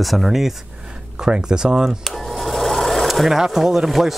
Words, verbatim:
this underneath, crank this on. I'm gonna have to hold it in place